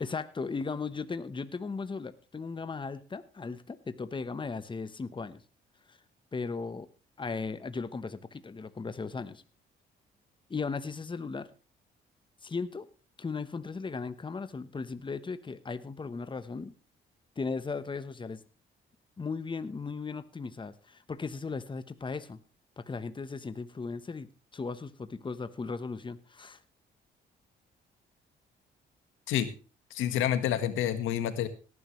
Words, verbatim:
Exacto, digamos, yo tengo, yo tengo un buen celular, yo tengo un gama alta, alta, de tope de gama de hace cinco años, pero eh, yo lo compré hace poquito, yo lo compré hace dos años. Y aún así ese celular, siento que un iPhone trece le gana en cámara solo por el simple hecho de que iPhone por alguna razón tiene esas redes sociales muy bien, muy bien optimizadas, porque ese celular está hecho para eso, para que la gente se sienta influencer y suba sus fotos a full resolución. Sí, sinceramente la gente es muy material.